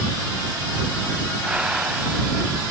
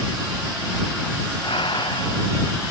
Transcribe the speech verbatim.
(no speech)